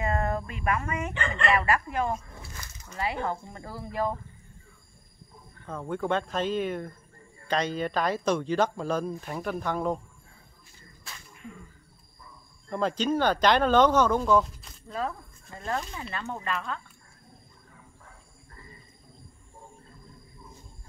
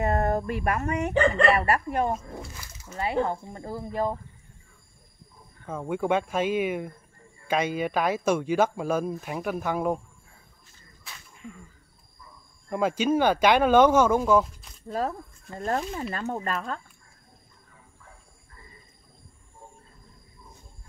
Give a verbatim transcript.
Bì bóng ấy, mình đào đất vô, mình lấy hột mình ương vô. À, quý cô bác thấy cây trái từ dưới đất mà lên thẳng trên thân luôn. Nhưng mà chín là trái nó lớn hơn đúng không cô? Lớn, nó lớn mà nó màu đỏ.